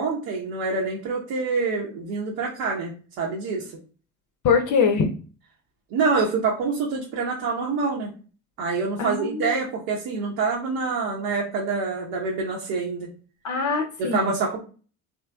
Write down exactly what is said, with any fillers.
Ontem não era nem pra eu ter vindo pra cá, né? Sabe disso? Por quê? Não, eu fui pra consulta de pré-natal normal, né? Aí eu não Ah, fazia ideia, porque assim, não tava na, na época da, da bebê nascer ainda. ah, Eu tava sim. só com.